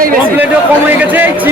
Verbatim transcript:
কমপ্লিটও কম হয়ে গেছে।